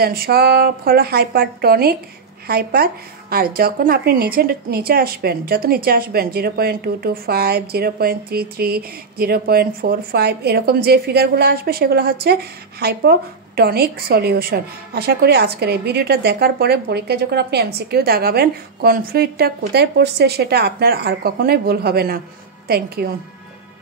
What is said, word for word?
সব হলো hypertonic hyper. আর যখন আপনি নিচে নিচে আসবেন, যত নিচে আসবেন zero point two two five, zero point three three, zero point four five এরকম যে ফিগারগুলো আসবে সেগুলো হচ্ছে হাইপোটনিক সলিউশন। আশা করি আজকের এই ভিডিওটা দেখার পরে পরীক্ষায় যখন আপনি এমসিকিউ দাগাবেন কোন ফ্লুইডটা কোথায় পড়ছে সেটা আপনার আর কখনোই ভুল হবে না। Thank you.